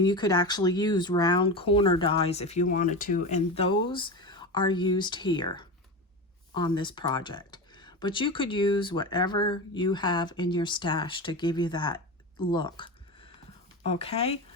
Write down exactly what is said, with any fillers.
You could actually use round corner dies if you wanted to, and those are used here on this project. But you could use whatever you have in your stash to give you that look. Okay,